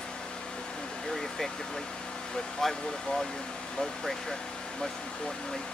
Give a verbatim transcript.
very effectively with high water volume, low pressure, most importantly